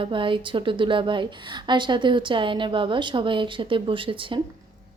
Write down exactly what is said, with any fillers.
ভাই, ছোট দুলা ভাই আর সাথে হচ্ছে আয়ানের বাবা, সবাই একসাথে বসেছেন।